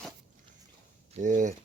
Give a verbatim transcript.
예.